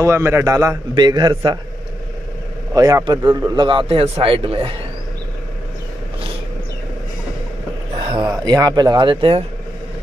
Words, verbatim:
हुआ मेरा डाला बेघर सा, और यहाँ पर लगाते हैं साइड में। हाँ, यहाँ पे लगा देते हैं।